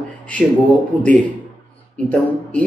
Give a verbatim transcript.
chegou ao poder. Então,